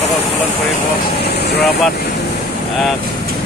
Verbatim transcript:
Kulon Progo, Surabat, uh,